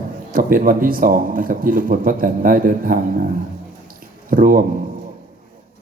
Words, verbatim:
ก็เป็นวันที่สองนะครับที่ลุงพลป้าแตนได้เดินทางมาร่วม